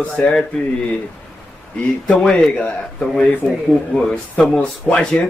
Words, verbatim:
Certo e... E tamo aí, galera. Tamo aí com, com, com... Estamos com a gente.